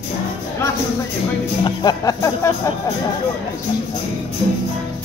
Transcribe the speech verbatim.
Graças a Deus.